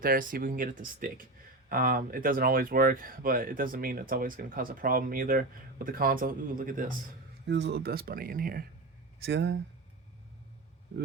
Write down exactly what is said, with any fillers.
there, see if we can get it to stick. Um, it doesn't always work, but it doesn't mean it's always going to cause a problem either with the console. Ooh, look at this. There's a little dust bunny in here. See that?